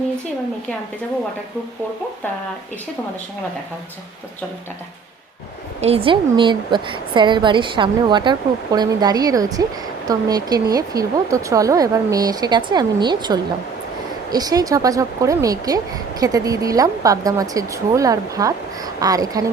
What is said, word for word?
নিয়েছি, এবার মেয়েকে আনতে যাবো, ওয়াটারপ্রুফ করবো, তা এসে তোমাদের সঙ্গে আবার দেখা হচ্ছে। তো চলো টাটা। এই যে মেয়ের স্যারের বাড়ির সামনে ওয়াটারপ্রুফ করে আমি দাঁড়িয়ে রয়েছি, তো মেয়েকে নিয়ে ফিরবো। তো চলো, এবার মেয়ে এসে গেছে, আমি নিয়ে চললাম। এসেই ঝপাঝপ করে মেয়েকে খেতে দিয়ে দিলাম পাবদা মাছের ঝোল আর ভাত। আর এখানে